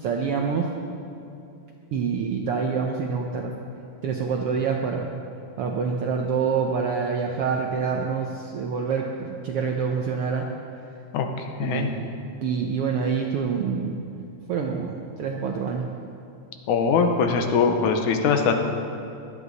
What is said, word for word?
salíamos y ahí íbamos a estar tres o cuatro días para, para poder instalar todo, para viajar, quedarnos, volver, checar que todo funcionara. Ok. Y, y bueno, ahí estuve, fueron como tres o cuatro años. Oh, pues estuvo, pues estuviste bastante,